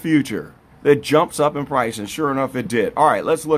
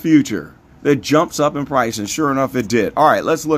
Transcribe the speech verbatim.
future that jumps up in price, and sure enough, it did. All right, let's look.